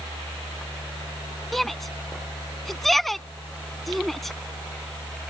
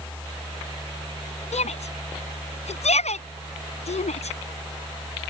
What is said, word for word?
Damn it! Damn it! Damn it!